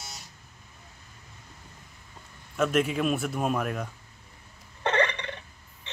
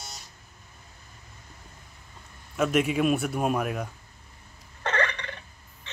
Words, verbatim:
अब देखिए कि मुंह से धुआं मारेगा।